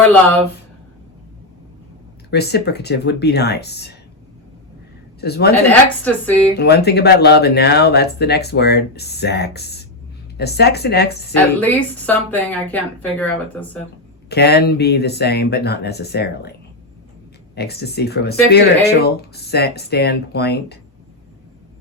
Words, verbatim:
love. Reciprocative would be nice. There's one and thing, ecstasy. One thing about love, and now that's the next word, sex. Now, sex and ecstasy. At least something. I can't figure out what this is. Can be the same, but not necessarily. Ecstasy from a spiritual standpoint